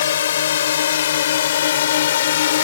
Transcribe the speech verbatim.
(no speech)